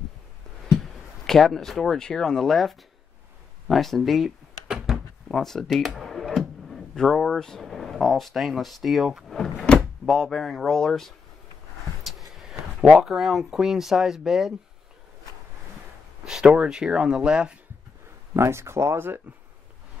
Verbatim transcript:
Cabinet storage here on the left, nice and deep, lots of deep drawers, all stainless steel ball bearing rollers. Walk around queen size bed, storage here on the left, nice closet,